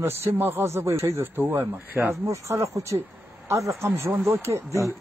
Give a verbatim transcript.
سه مغازه به چیز تو وایم از مش خلق خو چې ار رقم ژوندو کې دی